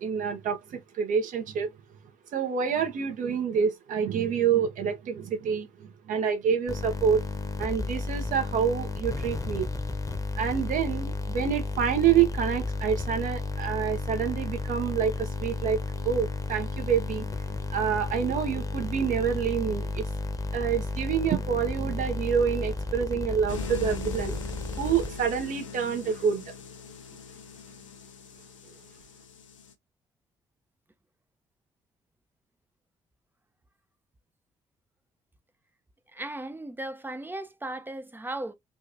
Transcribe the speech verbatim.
in a toxic relationship. So why are you doing this? I gave you electricity and I gave you support, and this is uh, how you treat me. And then when it finally connects, I, sudden, I suddenly become like a sweet, like, oh, thank you, baby. uh, I know you could be never leave me. It's uh, it's giving a Bollywood uh, heroine expressing a love to the villain who suddenly turned good. And the funniest part is how